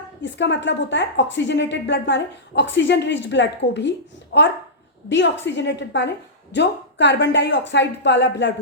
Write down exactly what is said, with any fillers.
इसका मतलब होता है ऑक्सीजनेटेड ब्लड माने ऑक्सीजन रिच ब्लड को भी, और डीऑक्सीजनेटेड माने जो कार्बन डाइऑक्साइड वाला ब्लड